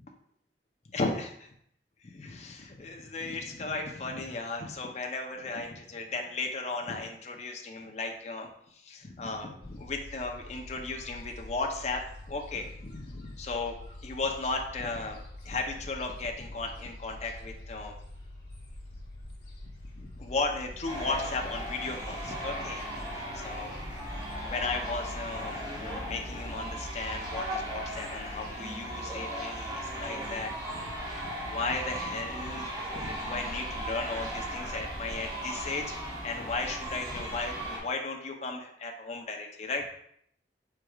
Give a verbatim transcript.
It's, it's quite funny, yeah. So whenever I introduced, then later on I introduced him like uh, uh, with uh, introduced him with WhatsApp. Okay, so he was not uh, habitual of getting con- in contact with uh, what uh, through WhatsApp on video calls. Okay, so when I was uh, making him understand what is WhatsApp and how to use it, he's like that. Why the hell do I need to learn all these things at my at this age? And why should I? Why why don't you come at home directly, right?